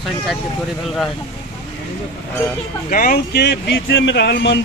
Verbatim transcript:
पंचायत के तोड़े मिल रहा है। गांव के बीच में रहल मन